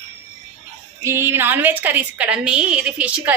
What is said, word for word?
ఇవి non veg curries ఇక్కడ అన్ని. ఇది ఫిష్ కర్రీ.